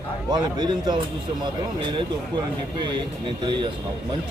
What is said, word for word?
వాళ్ళని బెదిరించాలని చూస్తే మాత్రం నేనైతే ఒప్పుకోనని చెప్పి నేను తెలియజేస్తున్నాను. మంచి